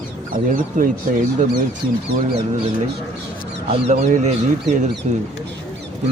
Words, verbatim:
அது எடுத்து வைத்த எந்த முயற்சியும் தோல்வி அடைவதில்லை. அந்த வகையிலே நீட்டை எதிர்த்து